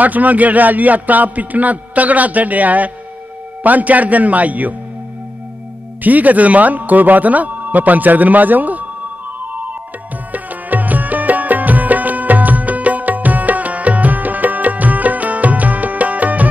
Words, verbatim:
हाथ में गिरा लिया, ताप इतना तगड़ा चढ़ रहा है, पांच चार दिन में आइयो। ठीक है जजमान, कोई बात ना, मैं पांच चार दिन में आ जाऊंगा।